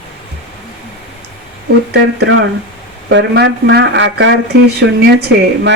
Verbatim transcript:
ઉત્તર ત્રણ. પરમાત્મા આકારથી શૂન્ય છે,